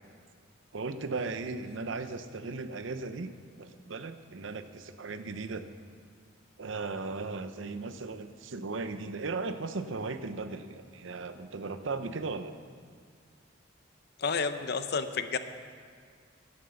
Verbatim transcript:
فقلت بقى ايه ان انا عايز استغل الاجازه دي، واخد بالك، ان انا اكتسب حاجات جديده. آه زي مثلا اكتسب هوايه جديده. ايه رايك مثلا في هوايه البدل؟ يعني آه، انت جربتها قبل كده ولا؟ اه يا ابني، اصلا في الجامعه